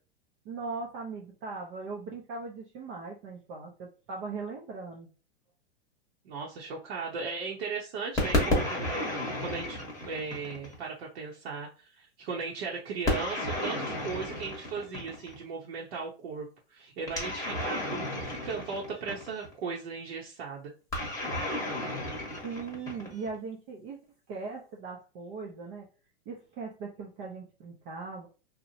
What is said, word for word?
Nossa, amigo, tava. Eu brincava disso demais na infância. Eu tava relembrando. Nossa, chocada. É é interessante, né, que quando a gente é, para pra pensar que quando a gente era criança, o tanto de coisa que a gente fazia, assim, de movimentar o corpo. E aí a gente fica adulto, fica, volta pra essa coisa engessada. Sim, e a gente esquece das coisas, né? Esquece daquilo que a gente brincava.